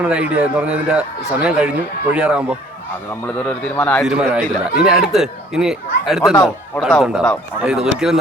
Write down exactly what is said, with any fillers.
Idea എന്ന് പറഞ്ഞാൽ ഇതിന്റെ സമയം കഴിഞ്ഞു കൊഴിയാറാകുമ്പോ അത് നമ്മൾ ഇതൊരു തീരുമാനം തീരുമാനമായിട്ടില്ല. ഇനി അടുത്ത് ഇനി അടുത്തുണ്ടാവും ഒരിക്കലും